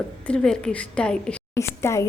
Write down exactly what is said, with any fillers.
ഒത്തിരി പേർക്ക് ഇഷ്ടമായി ഇഷ്ടമായി